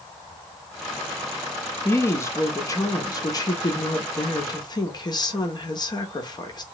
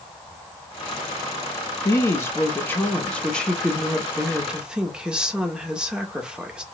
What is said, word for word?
These were the charms which he could not bear to think his son had sacrificed.